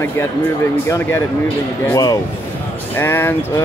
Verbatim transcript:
Get moving. We're gonna get it moving again. Whoa. And. Uh,